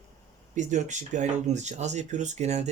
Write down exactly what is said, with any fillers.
Biz dört kişilik bir aile olduğumuz için az yapıyoruz. Genelde